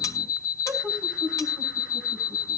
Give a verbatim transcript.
(no speech)